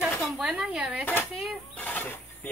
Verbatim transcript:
Son buenas y a veces sí